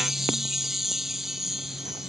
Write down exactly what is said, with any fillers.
(no speech)